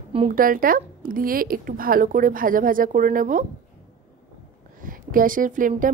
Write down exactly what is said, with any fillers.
মুগ ডালটা দিয়ে একটু ভালো করে ভাজা ভাজা করে নেব। গ্যাসের ফ্লেমটা